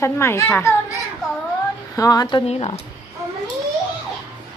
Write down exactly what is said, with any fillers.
ชั้นใหม่ค่ะอ๋ออันตัวนี้เหรอ